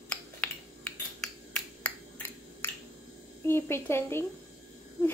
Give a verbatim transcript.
Are you pretending?